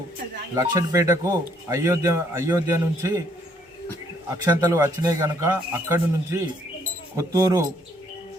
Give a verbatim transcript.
లక్షట్పేటకు అయోధ్య అయోధ్య నుంచి అక్షంతలు వచ్చినాయి కనుక అక్కడి నుంచి కొత్తూరు